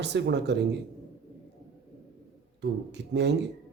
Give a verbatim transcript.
से गुणा करेंगे तो कितने आएंगे,